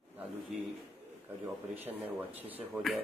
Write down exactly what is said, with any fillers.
लालू जी का जो ऑपरेशन है वो अच्छे से हो जाए